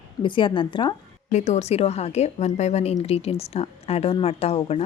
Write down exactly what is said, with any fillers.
ಬಿಸಿ ಆದ ನಂತರ ಇಲ್ಲಿ ತೋರಿಸಿರೋ ಹಾಗೆ one by one ಇಂಗ್ರೀಡಿಯೆಂಟ್ಸ್ನ add on ಮಾಡ್ತಾ ಹೋಗೋಣ.